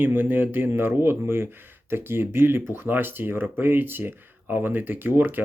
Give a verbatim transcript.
Ми не один народ, ми такі білі, пухнасті європейці, а вони такі орки.